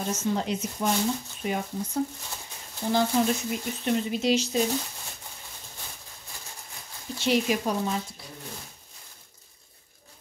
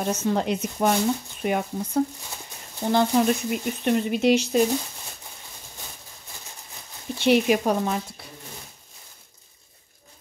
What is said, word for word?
Arasında ezik var mı? Suyu akmasın. Ondan sonra da şu bir üstümüzü bir değiştirelim. Bir keyif yapalım artık.